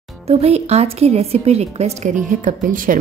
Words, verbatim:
तो भाई आज की रेसिपी रिक्वेस्ट करी है कपिल शर्मा